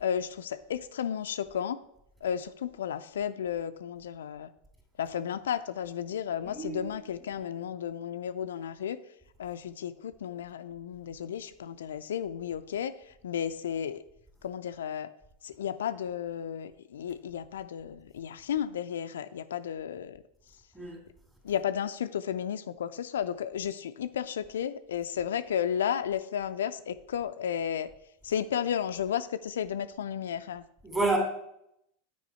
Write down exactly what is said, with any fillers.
Euh, je trouve ça extrêmement choquant, euh, surtout pour la faible, euh, comment dire, euh, la faible impact. Enfin, je veux dire, euh, moi, si demain quelqu'un me demande mon numéro dans la rue, euh, je lui dis, écoute, non, mère, non, désolé, je suis pas intéressée. Ou oui, ok, mais c'est, comment dire, euh, il n'y a pas de, il y a pas de, il y a rien derrière, il n'y a pas de. Mm. Il n'y a pas d'insulte au féminisme ou quoi que ce soit. Donc, je suis hyper choquée. Et c'est vrai que là, l'effet inverse est, co- est... c'est hyper violent. Je vois ce que tu essayes de mettre en lumière. Voilà.